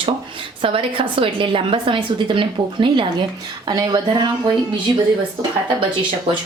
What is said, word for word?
છો. સવારે ખાશો એટલે લાંબા સમય સુધી તમને ભૂખ નહીં લાગે અને વધારાનો કોઈ બીજી બધી વસ્તુ ખાતા બચી શકો છો.